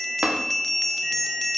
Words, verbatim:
(no speech)